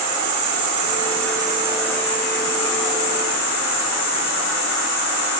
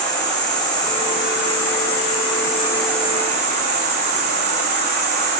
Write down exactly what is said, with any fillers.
(no speech)